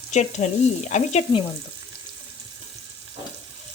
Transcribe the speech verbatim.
चटणी, आम्ही चटणी म्हणतो.